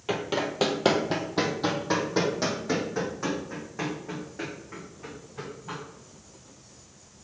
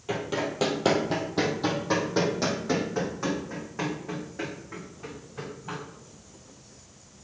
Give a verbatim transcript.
(no speech)